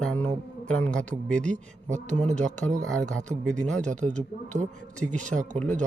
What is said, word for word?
প্রাণ প্রাণঘাতক ব্যাধি। বর্তমানে যক্ষ্মা রোগ আর ঘাতক ব্যাধি নয়, যথাযথ চিকিৎসা করলে